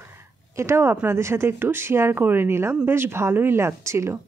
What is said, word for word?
এটাও আপনাদের সাথে একটু শেয়ার করে নিলাম, বেশ ভালোই লাগছিল।